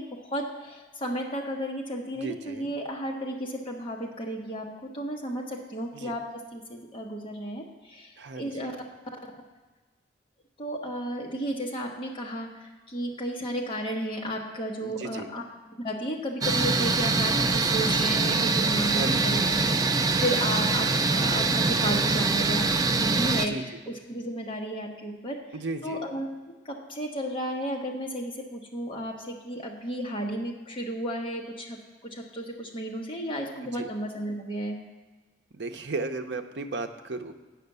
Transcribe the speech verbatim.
बहुत समय तक अगर ये चलती जी, रही तो जी। ये हर तरीके से प्रभावित करेगी आपको। तो मैं समझ सकती हूँ कि जी। आप किस चीज़ से अ, गुज़र रहे हैं। हाँ इस अ जी। तो अ, देखिए जैसा आपने कहा कि कई सारे कारण हैं आपका जो जी, अ, जी। आप जाती है कभी-कभी होता है कि आप रात में सोच रहे हैं तो फिर नींद हाँ नहीं आ जी। रही है। फिर आ आप अ, अपना जो फालतू काम है या जो भी है जी, जी। उसकी भी ज़िम्मेदारी है आपके ऊपर। जी, तो जी। अ, कब से चल रहा है अगर मैं सही से पूछूँ आपसे कि अभी हाल ही में शुरू हुआ है कुछ हफ कुछ हफ्तों से, कुछ महीनों से या इसको बहुत जी। लंबा समय हो गया है? देखिए, अगर मैं अपनी बात करूँ